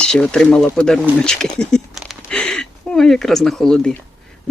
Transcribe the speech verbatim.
Ще отримала подаруночки. Ой, якраз на холоди.